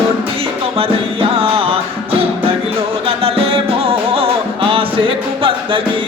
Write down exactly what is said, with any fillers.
కొమరయ్యా జిందగిలో గనలేమో ఆశకు బందగి